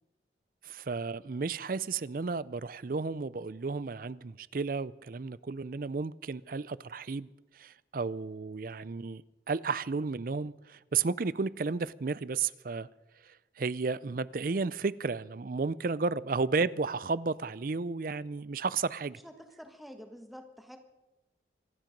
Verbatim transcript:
فمش حاسس إن أنا باروح لهم وباقول لهم أنا عندي مشكلة والكلام ده كلّه، إن أنا ممكن ألقى ترحيب أو يعني ألقى حلول منّهم، بس ممكن يكون الكلام ده في دماغي بس، فهي مبدئيًا فكرة أنا ممكن أجرّب، أهو باب وهاخبّط عليه ويعني مش هاخسر حاجة. مش هتخسر حاجة، بالضبط، حاجة